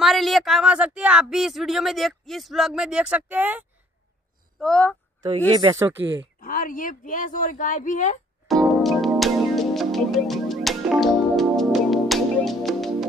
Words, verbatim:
हमारे लिए काम आ सकती है। आप भी इस वीडियो में देख इस व्लॉग में देख सकते हैं। तो तो ये भैंसों की है। हाँ, ये भैंस और गाय भी है।